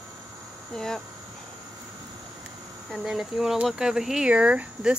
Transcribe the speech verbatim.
Yep. And then if you want to look over here, this